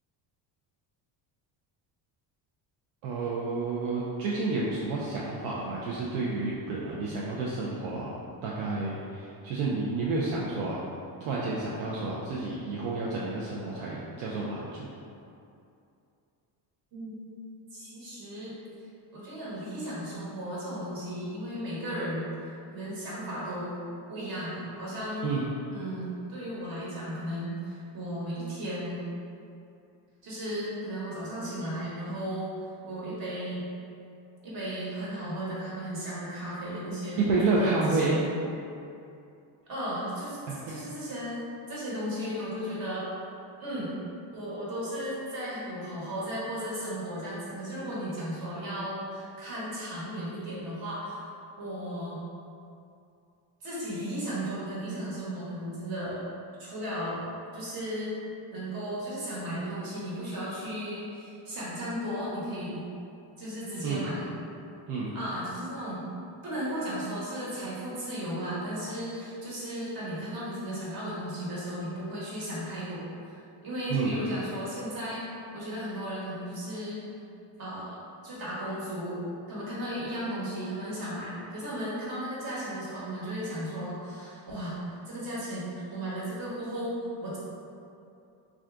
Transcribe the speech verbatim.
呃，最近有什么想法吗？就是对于呃你想要的生活，大概就是你你有没有想说，突然间想到说自己以后要怎样的生活才叫做满足？其实我觉得理想生活这种东西，因为每个人可能想法都不一样啊。好像，嗯嗯，对于我来讲，可能我每一天就是可能我早上醒来，然后我有一杯一杯很好喝的咖啡，很香的咖啡，那些我觉一杯热得这些咖啡，嗯，就是就是这些这些东西，我都觉得，嗯，我我都是在有好好在过这个生活这样子。可是如果你讲说要看长远一点的话，我自己理想中的理想的生活，可能真的除了就是能够就是想买的东西，你不需要去想这样多，你可以就是直接嗯买。嗯啊，就是那种不能够讲说是财富自由啦，但是就是当你看到你真的想要的东西的时候，你不会去想太多，因为比嗯如讲说现在，我觉得很多人可能就是呃，就打工族，他们看到一样东西，他们很想买，可是他们看到那个价钱的时候，他们就会想说，哇，这个价钱我买了这个过后，我